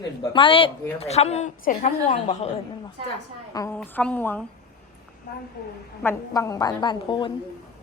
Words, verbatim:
มาเลยคำเส้นคำม่วงบอกเขาเอิญนั่นบอกใช่ใช่อ๋อคำม่วงบ้านโพนบันบังบันบ้านโพน